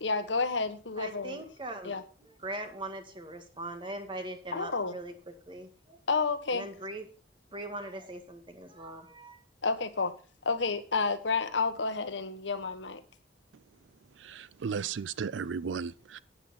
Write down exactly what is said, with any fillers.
Yeah, go ahead. Whoever. I think um, yeah. Grant wanted to respond. I invited him oh. up really quickly. Oh, okay. And then Bree, Bree wanted to say something as well. Okay, cool. Okay, uh, Grant, I'll go ahead and yield my mic. Blessings to everyone.